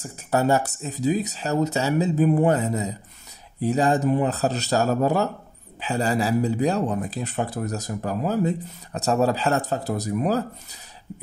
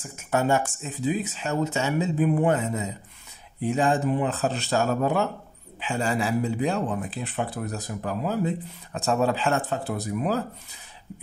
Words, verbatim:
خصك تلقى ناقص اف دو اكس، حاول تعمل بموا هنايا. الا هاد موا خرجتها على برا بحال غنعمل بها، وما كاينش فاكتوريزاسيون بار موا، مي اعتبرها بحال هاد فاكتوريزي موا.